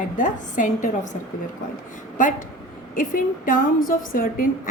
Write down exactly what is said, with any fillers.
at the center of circular coil. But if in terms of certain